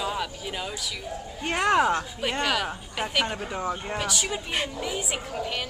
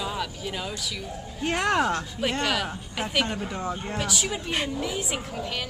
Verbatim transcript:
job, you know. She yeah, like yeah, a, that think, kind of a dog. Yeah, but she would be an amazing companion.